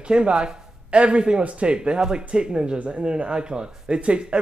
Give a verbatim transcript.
Came back, everything was taped. They have like tape ninjas, the internet icon. They taped everything.